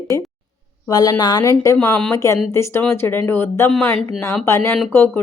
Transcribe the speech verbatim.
వాళ్ళ నానంటే మా అమ్మకి ఎంత ఇష్టమో చూడండి. వద్దమ్మా అంటున్నా, పని అనుకోకుండా